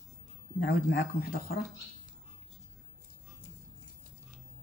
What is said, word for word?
نعاود معكم وحده اخرى.